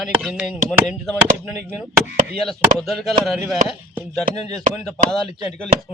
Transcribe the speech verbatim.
మొన్న ఏం చేద్దామని చెప్పినా నీకు నేను ఇవాళ పొద్దుల కల రరివా దర్శనం చేసుకొని పాదాలు ఇచ్చి అంటికలు తీసుకుంటాను.